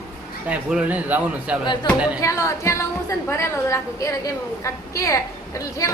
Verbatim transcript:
કાંઈ ભૂલો નહીં જવાનું છે આપણે. ઠેલો ઠેલો હું છે ને ભરેલો રાખું કે કેમ કે એટલે